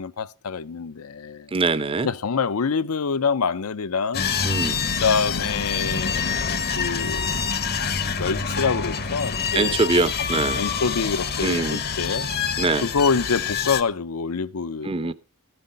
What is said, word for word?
는 파스타가 있는데 네네. 그러니까 정말 올리브유랑 마늘이랑 음. 그다음에 그 멸치라고 그랬죠? 엔초비요? 네. 엔초비 이렇게 음. 굵게 네. 그거 인제 볶아 가지고 올리브유에 음음.